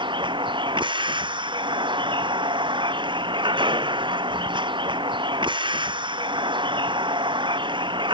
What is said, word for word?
(no speech)